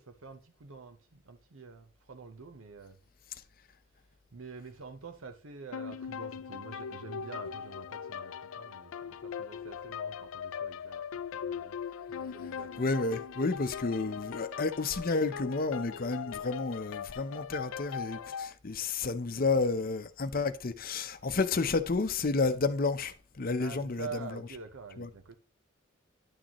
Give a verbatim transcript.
Ça fait un petit coup dans un petit, un petit euh, froid dans le dos, mais, euh, mais, mais en même temps c'est assez euh, intriguant. Moi j'aime bien, après j'aimerais pas que ça m'arrête pas, mais c'est assez marrant de partager ça avec ça. Ouais, ouais, oui, parce que aussi bien elle que moi, on est quand même vraiment, euh, vraiment terre à terre et, et ça nous a euh, impacté. En fait, ce château, c'est la Dame Blanche, la légende ah, de la Dame Blanche. Okay, d'accord, tu vois.